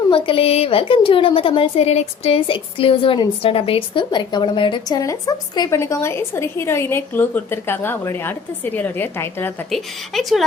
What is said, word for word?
மக்களே, welcome to நம்ம Tamil serial express exclusive and instant அப்டேட்ஸ்க்கு மறக்காம நம்ம யூடியூப் சேனலை சப்ஸ்கிரைப் பண்ணிக்கோங்க. இஸ் ஒரு ஹீரோயினே க்ளூ கொடுத்துருக்காங்க அவங்களுடைய அடுத்த சீரியலுடைய டைட்டிலை பற்றி. ஆக்சுவலாக